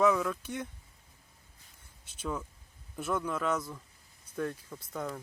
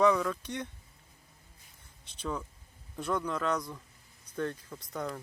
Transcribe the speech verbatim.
Бували роки, що жодного разу з деяких обставин